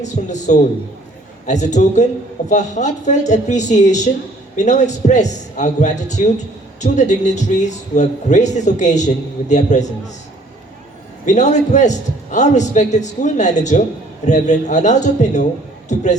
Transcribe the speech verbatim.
from the soul. As a token of our heartfelt appreciation, we now express our gratitude to the dignitaries who have graced this occasion with their presence. We now request our respected school manager, Reverend Arnaldo Pino, to present